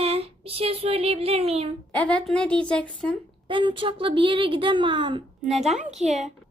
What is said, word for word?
Anne, bir şey söyleyebilir miyim? Evet, ne diyeceksin? Ben uçakla bir yere gidemem. Neden ki?